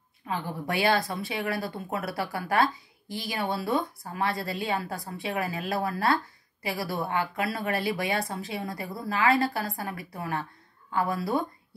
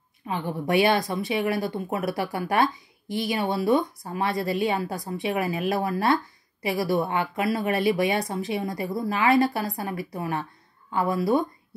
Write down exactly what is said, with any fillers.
ಆಗ ಭಯ ಸಂಶಯಗಳಿಂದ ತುಂಬಿಕೊಂಡಿರ್ತಕ್ಕಂಥ ಈಗಿನ ಒಂದು ಸಮಾಜದಲ್ಲಿ ಅಂಥ ಸಂಶಯಗಳನ್ನೆಲ್ಲವನ್ನು ತೆಗೆದು ಆ ಕಣ್ಣುಗಳಲ್ಲಿ ಭಯ ಸಂಶಯವನ್ನು ತೆಗೆದು ನಾಳಿನ ಕನಸನ್ನು ಬಿತ್ತೋಣ. ಆ ಒಂದು